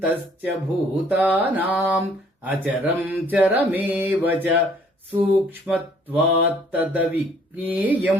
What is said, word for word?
తస్య భూతానాం అచరం చరమేవ చ సూక్ష్మత్వాత్ తదవిజ్ఞేయం